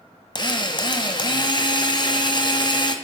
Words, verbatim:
(no speech)